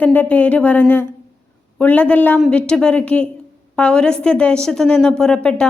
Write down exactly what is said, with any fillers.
തൻ്റെ പേര് പറഞ്ഞ് ഉള്ളതെല്ലാം വിറ്റുപെറുക്കി പൗരസ്ത്യ ദേശത്തു നിന്ന് പുറപ്പെട്ട